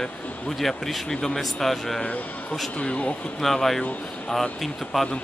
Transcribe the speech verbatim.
Ľudia prišli do mesta, že koštujú, ochutnávajú a týmto pádom